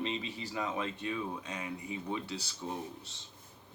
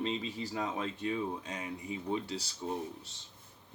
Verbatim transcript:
maybe he's not like you and he would disclose.